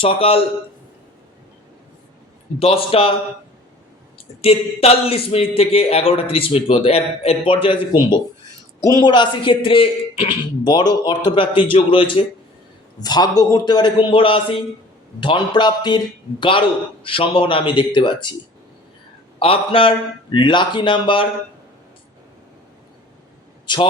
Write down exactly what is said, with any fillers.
সকাল দশটা তেতাল্লিশ মিনিট থেকে এগারোটা তিরিশ মিনিট পর্যন্ত। এর পর্যায়ে আছে কুম্ভ। কুম্ভ রাশির ক্ষেত্রে বড় অর্থপ্রাপ্তির যোগ রয়েছে, ভাগ্য ঘুরতে পারে কুম্ভ রাশি, ধন প্রাপ্তির গাঢ় সম্ভাবনা আমি দেখতে পাচ্ছি। আপনার লাকি নাম্বার ছ